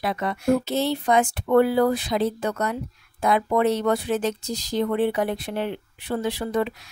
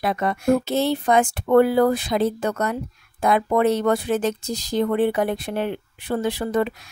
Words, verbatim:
টাকা। ঢুকেই ফার্স্ট পড়লো শাড়ির দোকান। তারপর এই বছরে দেখছি শিহরির কালেকশনের সুন্দর সুন্দর